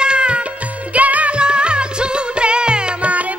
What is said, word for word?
গেল ছুটে মারে